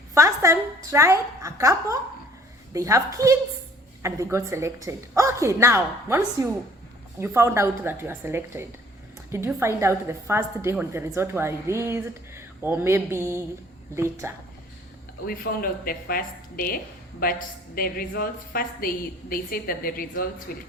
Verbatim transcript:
First time tried, a couple, they have kids, and they got selected. Okay, now, once you you found out that you are selected, did you find out the first day when the results were released, or maybe later? We found out the first day, but the results, first they, they said that the results will